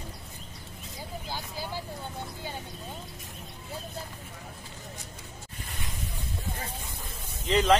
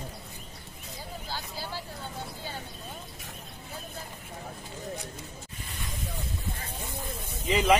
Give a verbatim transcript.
ये लाइन